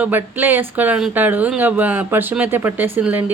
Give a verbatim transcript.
బట్టలే వేసుకోవాలంటాడు. ఇంకా వర్షం అయితే పట్టేసిందిలేండి.